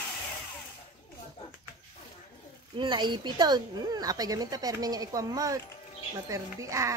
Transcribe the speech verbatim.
Naipi to. Hmm, apay gamit ta perme nga ikwam mark. Maperdi ah.